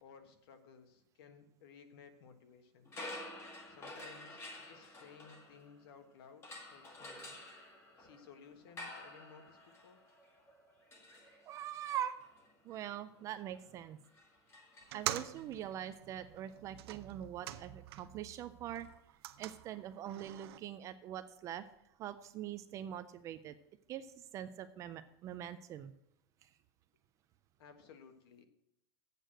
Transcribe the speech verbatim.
or struggles can reignite motivation. Sometimes just saying things out loud helps me see solutions I didn't notice before. Well, that makes sense. I've also realized that reflecting on what I've accomplished so far, instead of only looking at what's left, helps me stay motivated. It gives a sense of mem- momentum. Absolutely.